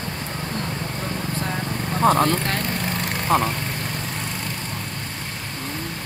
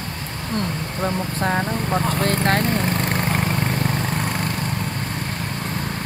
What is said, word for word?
và một xà nó bọt về cái này